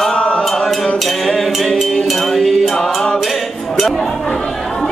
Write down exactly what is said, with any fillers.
नहीं आवे।